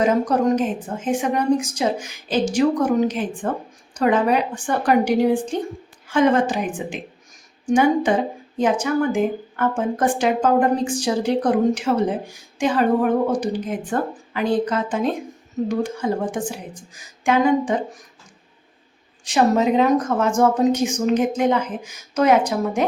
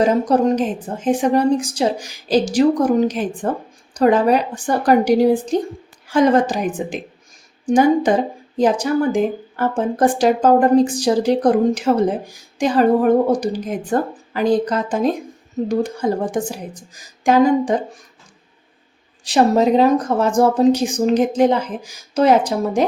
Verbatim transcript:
गरम करून घ्यायचं. हे सगळं मिक्सचर एकजीव करून घ्यायचं. थोडा वेळ असं कंटिन्युअसली हलवत राहायचं ते. नंतर याच्यामध्ये आपण कस्टर्ड पावडर मिक्सचर जे करून ठेवलं आहे ते हळूहळू ओतून घ्यायचं आणि एका हाताने दूध हलवतच राहायचं. त्यानंतर शंभर ग्रॅम खवा जो आपण खिसून घेतलेला आहे तो याच्यामध्ये